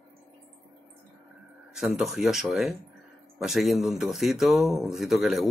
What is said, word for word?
Santo Josué va siguiendo un trocito, un trocito que le gusta.